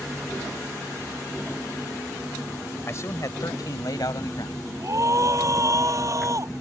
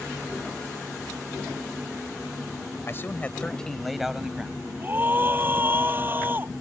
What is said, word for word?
I soon had Turk getting laid out on the ground.